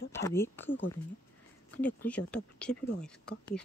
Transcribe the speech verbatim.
다 메이크거든요. 근데 굳이 여기다 묻힐 필요가 있을까? 이